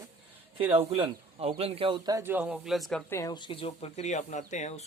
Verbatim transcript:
फिर अवकलन, अवकलन क्या होता है, जो हम अवकलन करते हैं उसकी जो प्रक्रिया अपनाते हैं उस